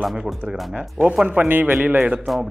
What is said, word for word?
எல்லாமே கொடுத்துருக்காங்க. ஓப்பன் பண்ணி வெளியில் எடுத்தோம்